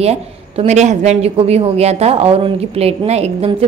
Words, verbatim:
है। तो मेरे हस्बैंड जी को भी हो गया था और उनकी प्लेट ना एकदम से